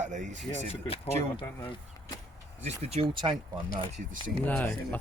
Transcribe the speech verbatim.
These, yeah, it's a good point. Dual, I don't know. Is this the dual tank one? No, this is the single. No, tank.